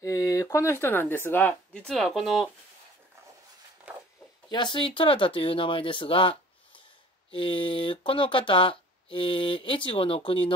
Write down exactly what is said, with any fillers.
えー、この人なんですが、実はこの安井虎太という名前ですが、えー、この方、えー、越後の国の